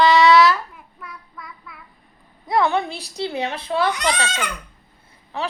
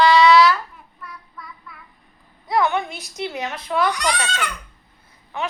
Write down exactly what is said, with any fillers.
আমার মিষ্টি মেয়ে, আমার সব কথা শোনে, আমার